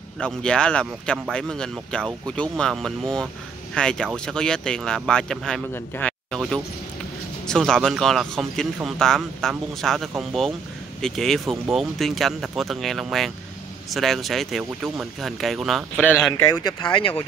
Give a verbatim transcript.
Đồng giá là một trăm bảy mươi nghìn một chậu cô chú, mà mình mua hai chậu sẽ có giá tiền là ba trăm hai mươi nghìn cho hai cho cô chú. Số điện thoại bên con là không chín không tám tám bốn sáu không bốn, địa chỉ phường bốn Tuyến Chánh, thành phố Tân An, Long An. Sau đây con sẽ giới thiệu cô chú mình cái hình cây của nó. Và đây là hình cây của chấp Thái nha cô chú.